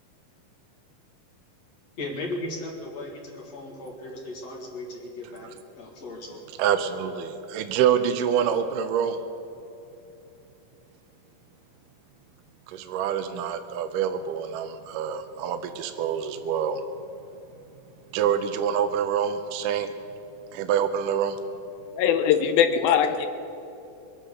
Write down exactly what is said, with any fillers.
Yeah, maybe he stepped away. He took a phone call previously, so I'll just wait till he get back. Uh, floor is open. Absolutely. Hey, Joe, did you want to open a room? Because Rod is not available, and I'm uh, I'm gonna be disclosed as well. Joe, did you want to open a room? Saint, anybody opening the room? Hey, if you make me mine, I can.